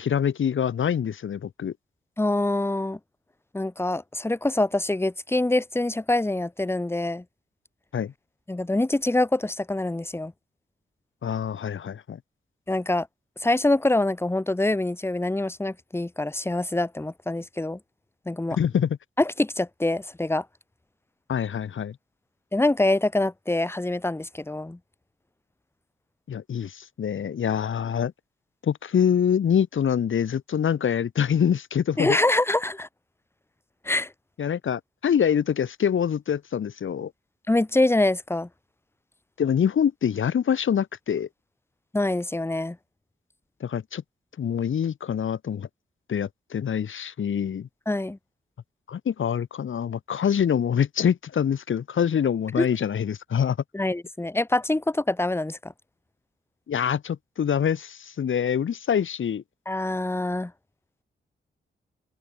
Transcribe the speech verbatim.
ひらめきがないんですよね、僕。ああ、なんか、それこそ私月金で普通に社会人やってるんで、はい。なんか土日違うことしたくなるんですよ。ああ、はいはいはい。なんか、最初の頃はなんか本当土曜日、日曜日何もしなくていいから幸せだって思ってたんですけど、なんかもう飽きてきちゃって、それが。はいはいはい。で、なんかやりたくなって始めたんですけど、いや、いいっすね。いやー、僕、ニートなんでずっとなんかやりたいんですけど、いや、なんか、海外いるときはスケボーをずっとやってたんですよ。めっちゃいいじゃないですか。でも日本ってやる場所なくて、ないですよね。だからちょっともういいかなと思ってやってないし、はい。あ何があるかな、まあ、カジノもめっちゃ行ってたんですけど、カジノもないじゃないですか。ないですね。え、パチンコとかダメなんですか？いやー、ちょっとダメっすね。うるさいし、あ